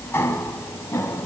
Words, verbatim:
(no speech)